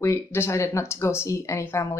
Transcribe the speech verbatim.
we decided not to go see any family